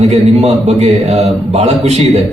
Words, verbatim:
ನನಗೆ ನಿಮ್ಮ ಬಗ್ಗೆ ಬಹಳ ಖುಷಿ ಇದೆ.